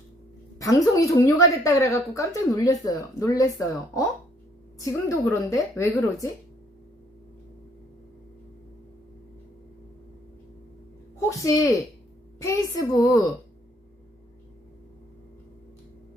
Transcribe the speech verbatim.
방송이 종료가 됐다 그래갖고 깜짝 놀랐어요. 놀랬어요. 어? 지금도 그런데? 왜 그러지? 혹시 페이스북